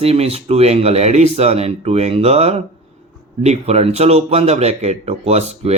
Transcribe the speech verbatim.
C means two angle addition and two angle difference. चलो open the bracket. तो cos square